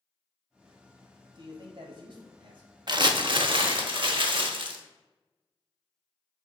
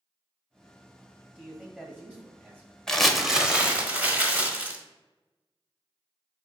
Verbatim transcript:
Do you think that is useful?